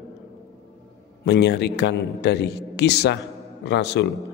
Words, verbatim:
menyarikan dari kisah Rasul